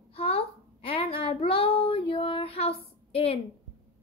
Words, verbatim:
half and I blow your house in.